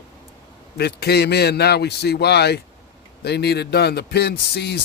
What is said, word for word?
it came in. Now we see why they need it done. The pin sees